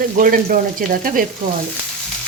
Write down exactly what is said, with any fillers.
Golden brown వచ్చేదాకా వేపుకోవాలి.